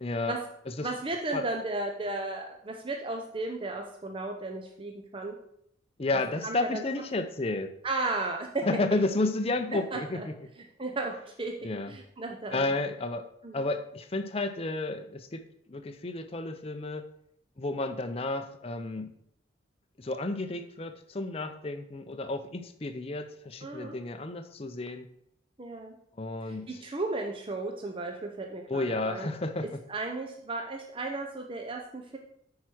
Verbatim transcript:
Was Ja, also das was wird denn hat dann der der was wird aus dem, der Astronaut, der nicht fliegen kann? Ja, Was das kann darf der ich dir denn nicht machen? erzählen. Ah. Das musst du dir angucken. Ja, okay. Ja. Na dann. Äh, aber Mhm. aber ich finde halt, äh, es gibt wirklich viele tolle Filme, wo man danach, ähm, so angeregt wird zum Nachdenken oder auch inspiriert, verschiedene Mhm. Dinge anders zu sehen. Ja. Die Und Truman Show zum Beispiel, fällt mir Oh grade ja. ein, ist eigentlich war echt einer so der ersten Fi